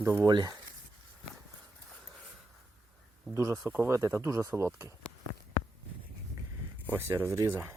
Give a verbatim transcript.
доволі. Дуже соковитий та дуже солодкий. Ось я розрізав.